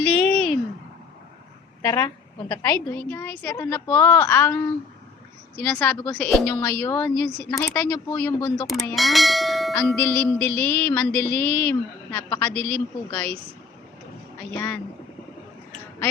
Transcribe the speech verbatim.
Lim. Tara, punta tayo doon. Hi guys, ito na po ang sinasabi ko sa inyo ngayon. Yung, nakita nyo po yung bundok na yan. Ang dilim-dilim, ang dilim. Napakadilim po guys. Ayan. Ayan.